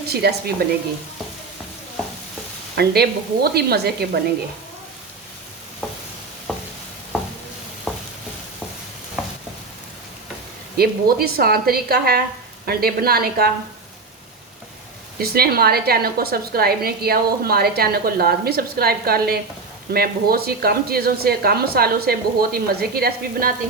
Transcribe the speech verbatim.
अच्छी रेसिपी बनेगी। अंडे बहुत ही मज़े के बनेंगे। ये बहुत ही आसान तरीका है अंडे बनाने का। जिसने हमारे चैनल को सब्सक्राइब नहीं किया वो हमारे चैनल को लाजमी सब्सक्राइब कर ले। मैं बहुत सी कम चीज़ों से, कम मसालों से बहुत ही मज़े की रेसिपी बनाती हूँ।